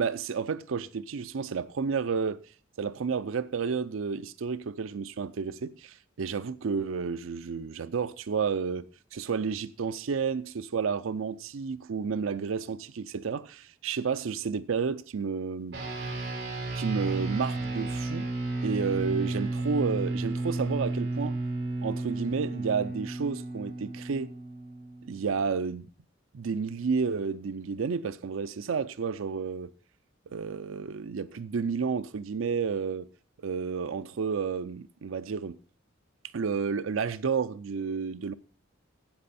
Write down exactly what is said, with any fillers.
Bah, c'est en fait, quand j'étais petit, justement, c'est la première, heu, c'est la première vraie période, heu, historique auquel je me suis intéressé et j'avoue que, heu, je je j'adore, tu vois, heu, que ce soit l'Égypte ancienne, que ce soit la Rome antique ou même la Grèce antique et cetera. Je sais pas, c'est c'est des périodes qui me qui me marquent de fou et heu, j'aime trop, heu, j'aime trop savoir à quel point, entre guillemets, il y a des choses qui ont été créées il y a, heu, des milliers, heu, des milliers d'années parce qu'en vrai, c'est ça, tu vois? Genre, heu heu, il y a plus de deux mille ans entre guillemets, heu heu, entre, hem, on va dire, le le l'âge d'or de de